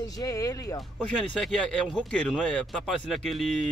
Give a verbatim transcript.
Eleger ele, ó. Ô, Jane, isso aqui é, é um roqueiro, não é? Tá parecendo aquele...